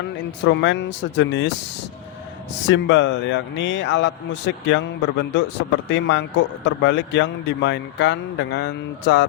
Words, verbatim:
Instrumen sejenis simbal, yakni alat musik yang berbentuk seperti mangkuk terbalik yang dimainkan dengan cara